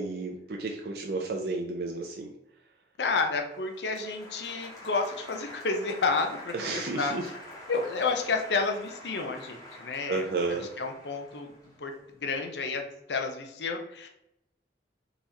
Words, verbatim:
E por que que continua fazendo mesmo assim? Cara, porque a gente gosta de fazer coisa errada, pra começar. Eu eu acho que as telas viciam a gente, né, eu Aham. acho que é um ponto impor grande aí, as telas viciam